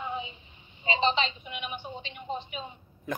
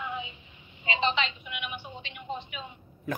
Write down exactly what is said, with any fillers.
Ay, eto tayo, gusto na naman suotin yung costume.